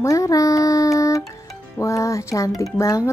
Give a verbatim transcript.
merak. Wah, cantik banget